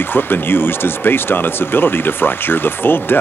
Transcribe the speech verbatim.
Equipment used is based on its ability to fracture the full depth